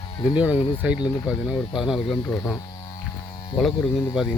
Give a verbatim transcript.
திண்டிவனம்லேருந்து சைட்லேருந்து பார்த்தீங்கன்னா ஒரு பதினாலு கிலோமீட்டர் வரும். ஒலக்கூருங்கேருந்து பார்த்தீங்கன்னா